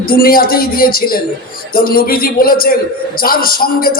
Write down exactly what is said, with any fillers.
দুনিয়াতেই দিয়েছিলেন। তো নবীজি বলেছেন যার সঙ্গে